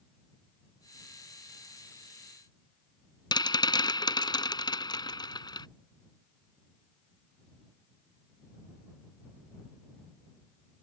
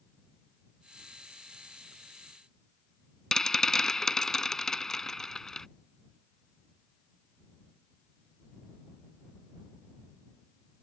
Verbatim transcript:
(no speech)